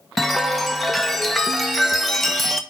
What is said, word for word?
(no speech)